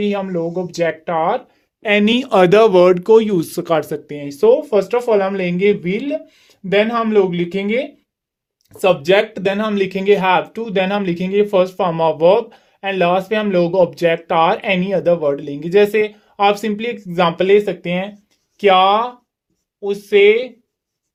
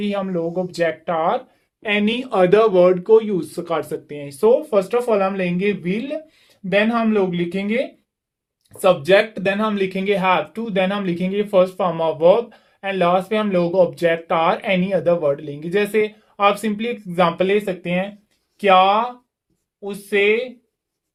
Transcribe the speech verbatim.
हम लोग ऑब्जेक्ट और एनी अदर वर्ड को यूज कर सकते हैं। सो फर्स्ट ऑफ ऑल हम लेंगे विल, देन हम लोग लिखेंगे सब्जेक्ट, देन हम लिखेंगे हैव टू, देन हम लिखेंगे first form of verb and last पे हम लोग ऑब्जेक्ट और एनी अदर वर्ड लेंगे। जैसे आप सिंपली एग्जांपल ले सकते हैं, क्या उसे